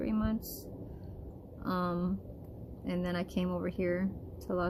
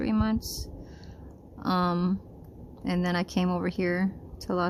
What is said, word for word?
three months. Um, and then I came over here to Los